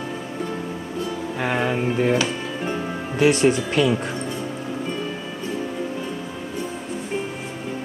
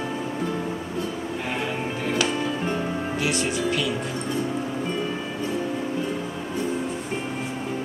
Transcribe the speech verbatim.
and uh, this is pink.